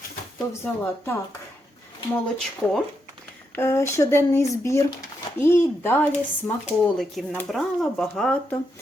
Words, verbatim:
то взяла так, молочко, щоденний збір. І далі смаколиків набрала багато.